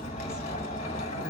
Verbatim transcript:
(no speech)